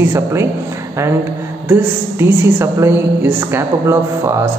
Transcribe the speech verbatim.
supply, and this D C supply is capable of uh,